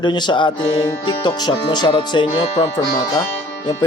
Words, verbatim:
nyo sa ating TikTok shop, no? Shoutout sa inyo from Fermata. Yan po